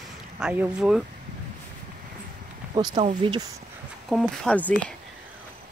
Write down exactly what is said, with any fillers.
Aí eu vou postar um vídeo como fazer